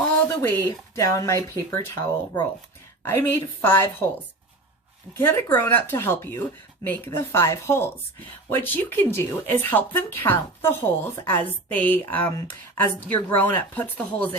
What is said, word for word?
all the way down my paper towel roll. I made five holes. Get a grown-up to help you make the five holes. What you can do is help them count the holes as they, um, as your grown-up puts the holes